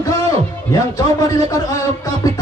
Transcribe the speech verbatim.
Yang coba dilakukan oleh Kapitan